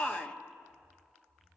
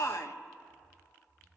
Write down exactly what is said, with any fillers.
Die!